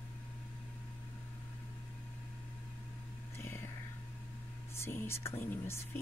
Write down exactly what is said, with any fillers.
There. See, he's cleaning his feet.